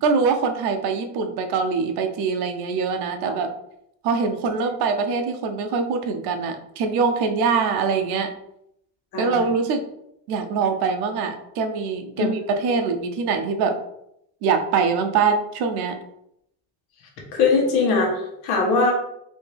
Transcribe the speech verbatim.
ก็รู้ว่าคนไทยไปญี่ปุ่นไปเกาหลีไปจีนอะไรเงี้ยเยอะนะแต่แบบพอเห็นคนเริ่มไปประเทศที่คนไม่ค่อยพูดถึงกันอะเคนยงเคนยาอะไรเงี้ยแล้วเรารู้สึกอยากลองไปบ้างอะแกมีแกมีประเทศหรือมีที่ไหนที่แบบอยากไปบ้างป้าช่วงเนี้ยคือจริงๆอะถามว่า